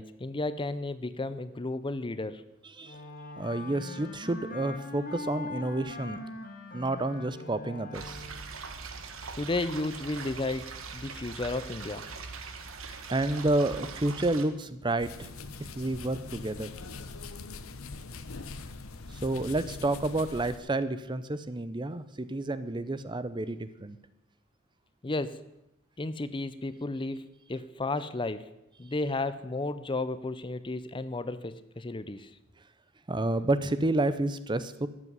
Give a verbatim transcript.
India can uh, become a global leader. Uh, yes, youth should uh, focus on innovation, not on just copying others. Today, youth will decide the future of India. And the future looks bright if we work together. So let's talk about lifestyle differences in India. Cities and villages are very different. Yes, in cities, people live a fast life. They have more job opportunities and modern fac- facilities. Uh, but city life is stressful.